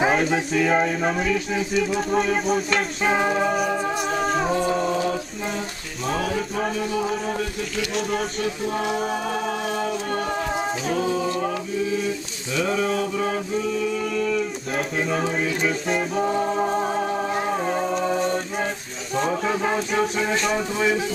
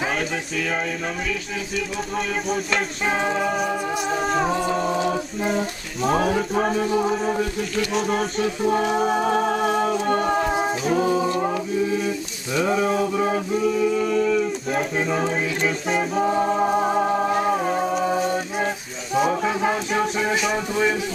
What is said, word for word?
Хай засіяє нам грішним світло Твоє повсякчас. Молитвами Богородиці, Світлодоча, слава Тобі, переобразився Ти на нові Христе Боже, показавши вченикам Твоїм